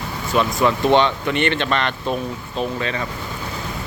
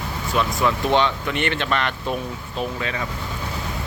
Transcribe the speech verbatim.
ส่วนส่วนตัวตัวนี้มันจะมาตรงตรงเลยนะครับ